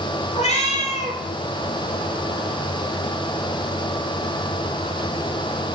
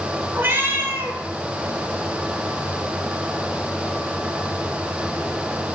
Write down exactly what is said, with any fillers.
(no speech)